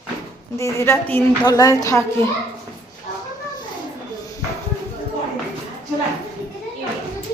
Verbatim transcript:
দিদিরা তিন তলায় থাকে।